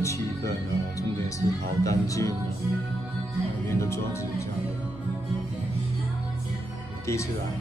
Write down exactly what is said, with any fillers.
气氛啊，重点是好干净啊，那边的桌子这样的。第一次来。